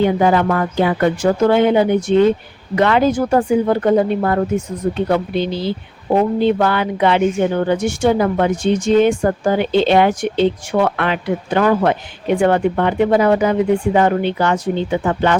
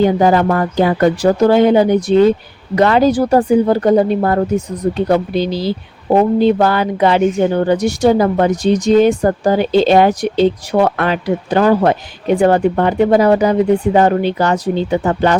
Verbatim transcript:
અંધારામાં ક્યાંક જતો રહેલ અને જે ગાડી જોતા સિલ્વર કલરની મારુતિ સુઝુકી કંપનીની ઓમની વાન ગાડી જેનો રજિસ્ટર નંબર જી જે સત્તર એ એચ એક છ આઠ ત્રણ હોય કે જેમાંથી ભારતીય બનાવટના વિદેશી દારૂની કાચની તથા પ્લાસ્ટિક